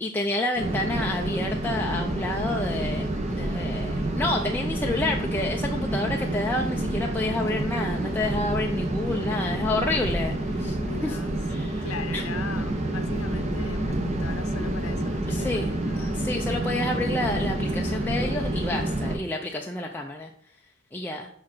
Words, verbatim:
y tenía la ventana abierta a un lado de, de- No, tenía mi celular, porque esa computadora que te daban ni siquiera podías abrir nada, no te dejaba abrir ni Google, nada, es horrible. Ah, sí, claro, era básicamente una computadora solo para eso, no podías Sí, hacer más nada. sí, solo podías abrir la, la aplicación de ellos y basta, y la aplicación de la cámara, y ya.